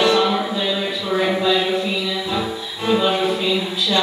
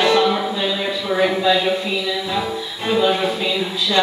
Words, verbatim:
Sam Martin exploring Biofine, with Biofine,